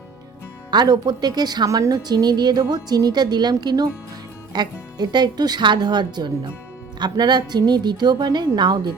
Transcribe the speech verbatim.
আর ওপর থেকে সামান্য চিনি দিয়ে দেবো। চিনিটা দিলাম কিন্তু এক এটা একটু স্বাদ হওয়ার জন্য, আপনারা চিনি দিতেও পারেন নাও দিতে